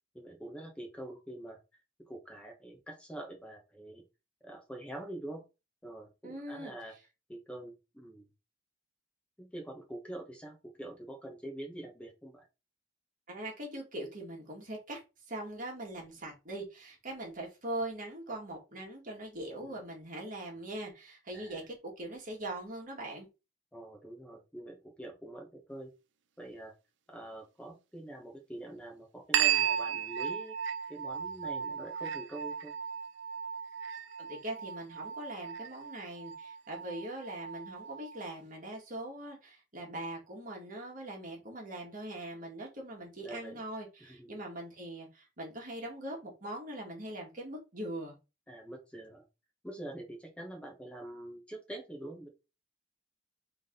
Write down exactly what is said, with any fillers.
Như vậy cũng rất là kỳ công khi mà cái củ cải phải cắt sợi và phải, ờ, phơi héo đi, đúng không? Rồi, cũng khá Ừm. là kỳ công, ừm. Thế thì còn củ kiệu thì sao? Củ kiệu thì có cần chế biến gì đặc biệt không bạn? À, cái dưa kiệu thì mình cũng sẽ cắt xong đó mình làm sạch đi, cái mình phải phơi nắng qua một nắng cho nó dẻo Ừm. rồi mình hả làm nha, thì như vậy À. cái củ kiệu nó sẽ giòn hơn đó bạn. Ờ, đúng rồi, như vậy củ kiệu cũng vẫn phải phơi. Vậy, à, ờ, có khi nào một cái kỷ niệm nào mà có cái năm nào bạn nướng cái món này mà nó lại không thành công hay không? Ờ, thiệt ra thì mình hổng có làm cái món này, tại vì á là mình hổng có biết làm, mà đa số á là bà của mình á với lại mẹ của mình làm thôi à, mình nói chung là mình chỉ Ra ăn vậy. thôi. Nhưng mà mình thì mình có hay đóng góp một món đó là mình hay làm cái mứt dừa. À, mứt dừa. Mứt dừa này thì chắc chắn là bạn phải làm trước Tết rồi, đúng không?